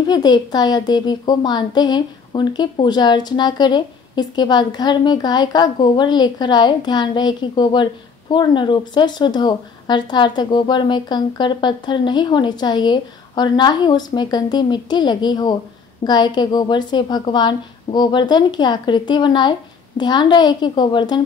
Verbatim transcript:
भी देवता या देवी को मानते हैं उनकी पूजा अर्चना करें। इसके बाद घर में गाय का गोबर लेकर आए। ध्यान रहे कि गोबर पूर्ण रूप से शुद्ध हो, अर्थात गोबर में कंकड़ पत्थर नहीं होने चाहिए और ना ही उसमें गंदी मिट्टी लगी हो। गाय के गोबर से भगवान गोवर्धन की आकृति बनाए। ध्यान रहे कि गोवर्धन